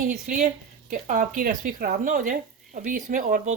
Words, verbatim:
इसलिए कि आपकी रेसिपी ख़राब ना हो जाए। अभी इसमें और बहुत